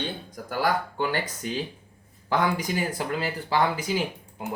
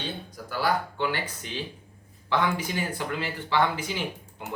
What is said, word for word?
Setelah koneksi, paham di sini sebelumnya itu paham di sini.